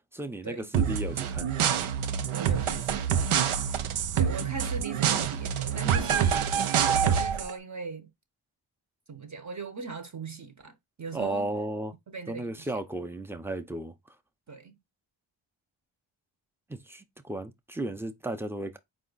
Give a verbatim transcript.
所以你那个四 D 有去看？我看四 D 是好演，但是那时候因为怎么讲，我觉得我不想要出戏吧，有时候会被那个效果影响太多。对，欸、果然居然是大家都会